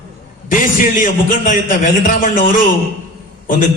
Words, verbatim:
ದೇಶೀಯಳಿಯ ಮುಖಂಡರಾಗಿದ್ದ ವೆಂಕಟರಾಮಣ್ಣವರು ಒಂದು